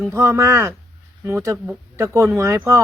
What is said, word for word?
ถึงพ่อมากหนูจะจะโกนหัวให้พ่อ